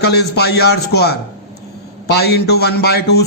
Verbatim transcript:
is pi r square. Pi into one by two